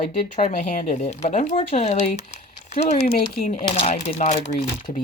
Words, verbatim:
I did try my hand at it, but unfortunately, jewelry making and I did not agree to be